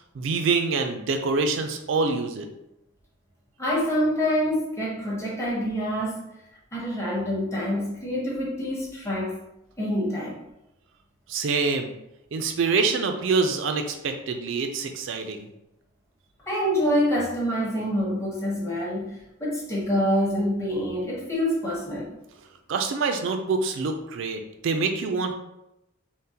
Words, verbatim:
Weaving and decorations all use it. I sometimes get project ideas at a random times. Creativity strikes anytime. Same. Inspiration appears unexpectedly. It's exciting. I enjoy customizing notebooks as well with stickers and paint. It feels personal. Customized notebooks look great. They make you want